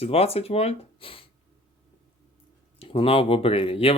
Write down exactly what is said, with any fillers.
двадцять вольт. Вона в обриві. Є